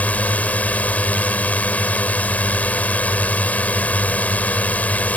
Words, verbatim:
(no speech)